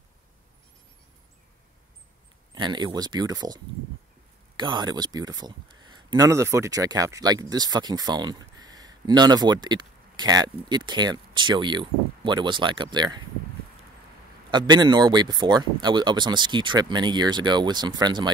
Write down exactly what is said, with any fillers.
And it was beautiful. God, it was beautiful. None of the footage I captured, like this fucking phone, none of what it can't, it can't show you what it was like up there. I've been in Norway before. I was, I was on a ski trip many years ago with some friends of mine.